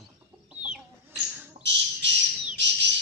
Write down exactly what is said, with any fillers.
(no speech)